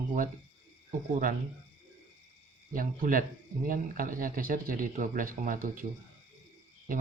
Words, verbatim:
membuat ukuran yang bulat. Ini kan kalau saya geser jadi dua belas koma tujuh.